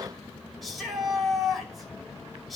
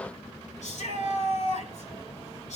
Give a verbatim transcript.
Shit!